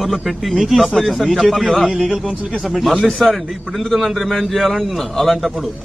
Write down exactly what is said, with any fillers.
పెట్టి మళ్ళీ ఇస్తారండి. ఇప్పుడు ఎందుకు నన్ను రిమాండ్ చేయాలంటున్నా అలాంటప్పుడు